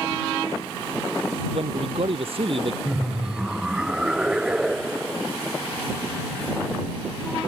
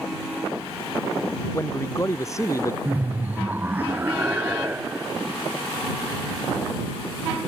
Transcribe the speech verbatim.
When Grigori Vasilievic